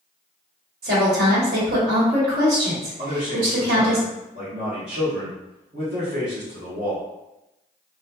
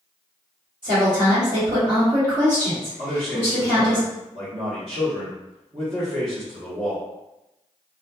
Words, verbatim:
Several times they put awkward questions, Other which scenes the show Countess. children, like naughty children, with their faces to the wall.